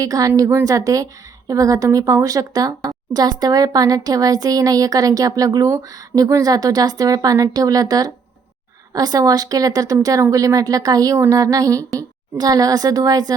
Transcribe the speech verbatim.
घाण निघून जाते। हे बघा तुम्ही पाहू शकता। जास्त वेळ पाण्यात ठेवायचंही नाही आहे, कारण की आपला ग्लू निघून जातो जास्त वेळ पाण्यात ठेवलं तर। असं वॉश केलं तर तुमच्या रंगोली मॅटला काही होणार नाही। झालं असं धुवायचं।